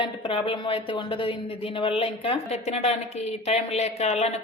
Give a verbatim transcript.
ఎలాంటి ప్రాబ్లం అయితే ఉండదు. దీనివల్ల ఇంకా తినడానికి టైం లేక అలానే